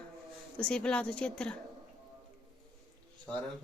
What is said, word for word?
ਤੁਸੀਂ ਬੁਲਾ ਦਿਓ ਜੀ ਇੱਧਰ ਸਾਰਿਆਂ